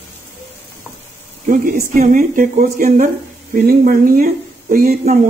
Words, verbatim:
क्योंकि इसकी हमें टेकोस के अंदर फिलिंग भरनी है, तो ये इतना